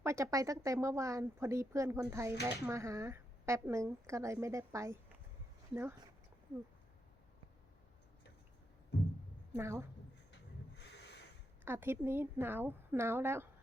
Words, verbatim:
ว่าจะไปตั้งแต่เมื่อวานพอดีเพื่อนคนไทยแวะมาหาแป๊บหนึ่งก็เลยไม่ได้ไปเนาะหนาวอาทิตย์นี้หนาวหนาวแล้ว